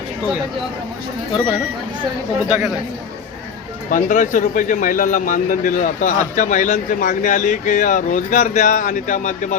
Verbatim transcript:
तो बरोबर आहे ना. तो मुद्दा काय आहे? पंधराशे रुपयाचे महिलांना मानधन दिलं जातं. आजच्या महिलांची मागणी आली की रोजगार द्या आणि त्या माध्यमात